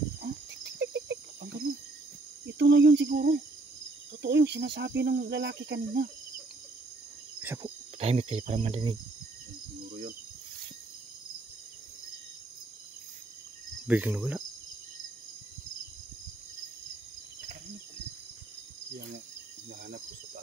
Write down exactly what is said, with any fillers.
Ah, tik, tik, tik, tik, tik. Ang ganun. Ito na yun siguro. Totoo yung sinasabi ng lalaki kanina. Isa po, tahimik tayo para madinig. Siguro yun. Biglang nawala. Yan nga, nahanap ko sa taas.